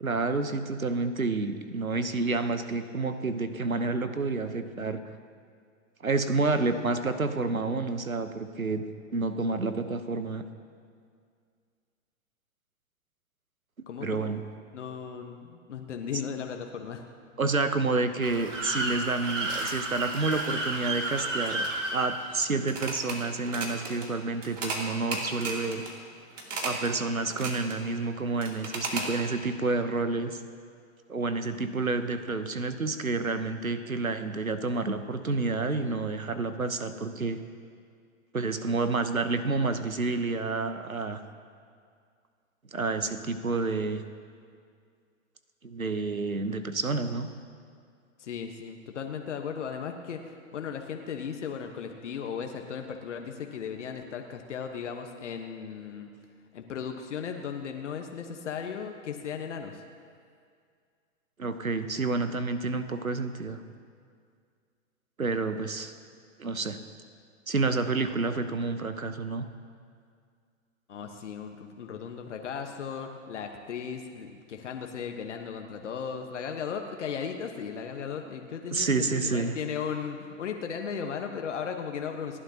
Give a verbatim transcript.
Claro, sí, totalmente. Y no, y sí, además que como que de qué manera lo podría afectar. Es como darle más plataforma a uno, o sea, porque no tomar la plataforma, ¿Cómo, pero cómo? bueno. No, no entendí lo de la plataforma. O sea, como de que si les dan, si está la, como la oportunidad de castear a siete personas enanas que usualmente pues uno no suele ver a personas con enanismo como en esos tipo, en ese tipo de roles o en ese tipo de, de producciones, pues que realmente que la gente ya tomar la oportunidad y no dejarla pasar porque pues es como más darle como más visibilidad a, a ese tipo de, de, de personas, ¿no? Sí, sí, totalmente de acuerdo. Además que, bueno, la gente dice, bueno, el colectivo o ese actor en particular dice que deberían estar casteados, digamos, en, en producciones donde no es necesario que sean enanos. Ok, sí, bueno, también tiene un poco de sentido. Pero pues, no sé. Si no, esa película fue como un fracaso, ¿no? Oh, sí, un, un rotundo fracaso, la actriz quejándose y peleando contra todos, la Gal Gadot calladita, sí, la Gal Gadot, eh, yo tenía Sí, sí, entendido que igual sí. tiene un, un historial medio malo, pero ahora como que no